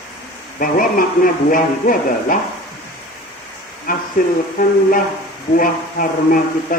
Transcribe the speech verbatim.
bahwa makna buah itu adalah hasilkanlah buah karma kita